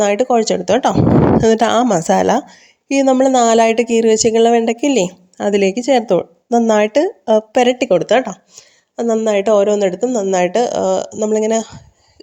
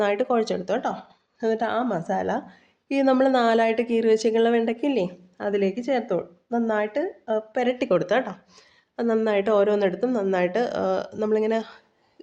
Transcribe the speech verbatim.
നന്നായിട്ട് കുഴച്ചെടുത്തു കേട്ടോ. എന്നിട്ട് ആ മസാല ഈ നമ്മൾ നാലായിട്ട് കീറി വെച്ചിട്ടുള്ള വെണ്ടയ്ക്കില്ലേ അതിലേക്ക് ചേർത്ത് നന്നായിട്ട് പുരട്ടി കൊടുത്തു കേട്ടോ. നന്നായിട്ട് ഓരോന്നെടുത്തും നന്നായിട്ട് നമ്മളിങ്ങനെ